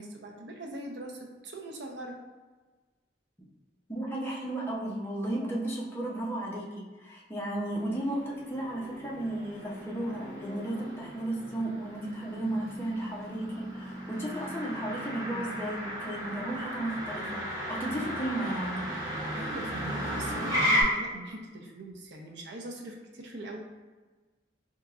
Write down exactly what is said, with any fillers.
بتعتبرها زي دراسة سوق مصغرة. دي حاجة حلوة قوي والله بجد، شطورة، برافو عليكي. يعني ودي نقطة كتير على فكرة بيغفلوها، ان لازم تحليل السوق وان انتي تحللي المنافسين اللي حواليكي وتشوفي اصلا اللي حواليكي بيبيعوا ازاي وازاي بيعملوا حاجة مختلفة او تضيفي قيمة يعني. أيوة فعلا، بس أنا برضه بقلق من حتة الفلوس، يعني مش عايزة أصرف كتير في الأول.